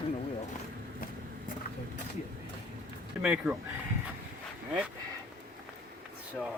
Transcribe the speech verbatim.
in the wheel. So you can see it. To make room. Alright. So